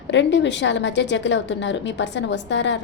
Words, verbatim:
రెండు విషయాల మధ్య జగిలవుతున్నారు. మీ పర్సన్ వస్తారా